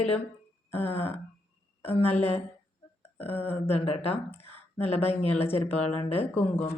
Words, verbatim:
ും നല്ല ഇതുണ്ട് കേട്ടോ, നല്ല ഭംഗിയുള്ള ചെരുപ്പുകളുണ്ട്. കുങ്കുമം